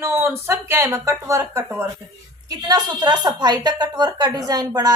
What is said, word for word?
सब क्या है कटवर्क कटवर्क कितना सुथरा सफाई तक कटवर्क का डिजाइन बना